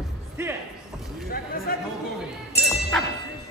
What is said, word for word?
Степ! Шаг назад!